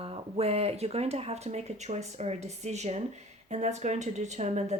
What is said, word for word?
uh, where you're going to have to make a choice or a decision, and that's going to determine the